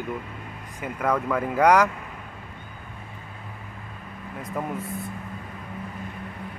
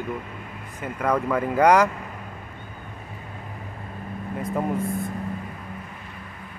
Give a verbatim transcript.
do Central de Maringá. Nós estamos